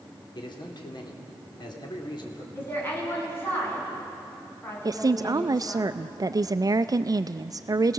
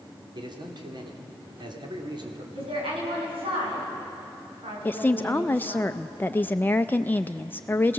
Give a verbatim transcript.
It is known to Nick has every reason for... Is there anyone inside? It seems almost certain that these American Indians originated